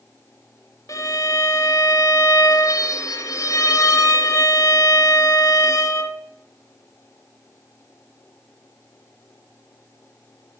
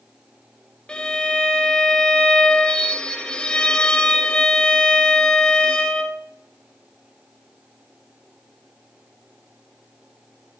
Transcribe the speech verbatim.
(no speech)